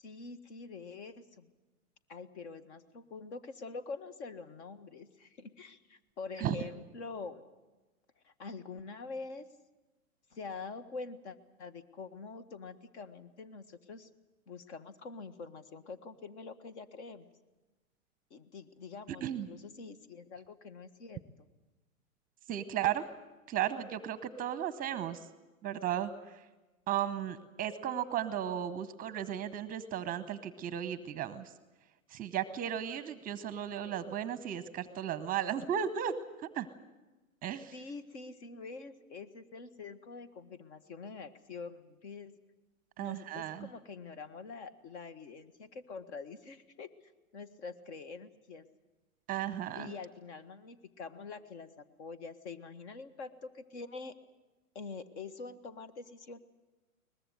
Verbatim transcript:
Sí, sí, de eso. Ay, pero es más profundo que solo conocer los nombres. Por ejemplo, ¿alguna vez se ha dado cuenta de cómo automáticamente nosotros buscamos como información que confirme lo que ya creemos? Y di- digamos, incluso si, si es algo que no es cierto. Sí, claro, claro, yo creo que todos lo hacemos, ¿verdad? Am, es como cuando busco reseñas de un restaurante al que quiero ir, digamos. Si ya quiero ir, yo solo leo las buenas y descarto las malas. Sí, sí, sí, ves, ese es el sesgo de confirmación en acción, ves. Nosotros Ajá, como que ignoramos la, la evidencia que contradice nuestras creencias ajá. y al final magnificamos la que las apoya. ¿Se imagina el impacto que tiene eh, eso en tomar decisiones?